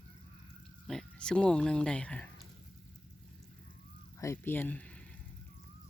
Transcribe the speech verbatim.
ชั่วโมงหนึ่งได้ค่ะค่อยเปลี่ยน